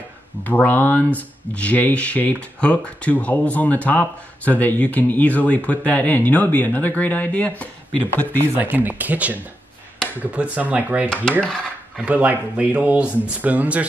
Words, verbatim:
bronze J-shaped hook, two holes on the top, so that you can easily put that in. You know, it'd be another great idea, be to put these like in the kitchen. We could put some like right here and put like ladles and spoons or